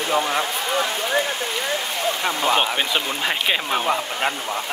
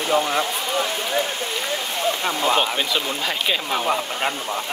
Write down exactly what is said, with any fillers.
ยองนะครับเขาบอกเป็นสมุนไพรแก้เมาประดันหวา